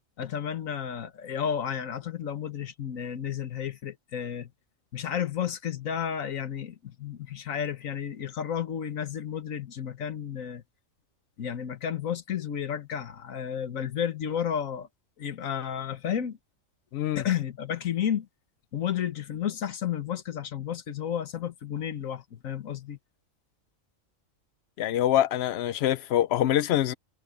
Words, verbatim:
اتمنى. اه يعني اعتقد لو مودريتش ن- نزل هيفرق. آه، مش عارف فاسكيز ده يعني مش عارف يعني يخرجه وينزل مودريتش مكان، آه، يعني مكان فاسكيز، ويرجع آه، فالفيردي ورا، يبقى فاهم. امم. يبقى باك يمين ومودريتش في النص احسن من فاسكيز، عشان فاسكيز هو سبب في جونين لوحده، فاهم قصدي. يعني هو انا انا شايف هو- هم لسه